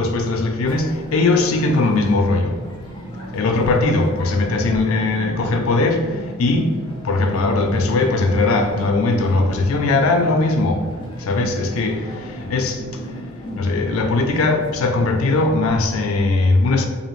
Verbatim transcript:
después de las elecciones, ellos siguen con el mismo rollo. El otro partido pues se mete así en eh, coge el poder y, por ejemplo, ahora el P S O E pues entrará en algún momento en la oposición y harán lo mismo, ¿sabes? Es que es, no sé, la política se ha convertido más en una